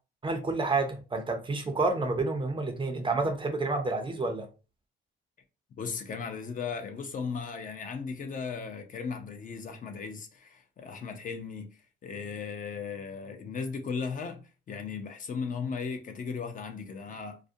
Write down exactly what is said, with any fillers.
عمل كل حاجه، فانت مفيش مقارنه ما بينهم هما الاثنين. انت عامه بتحب كريم عبد العزيز ولا؟ بص كريم عبد العزيز ده، بص هما يعني عندي كده كريم عبد العزيز، احمد عز، احمد حلمي، آه، الناس دي كلها يعني بحسهم ان هم ايه كاتيجوري واحده عندي كده. انا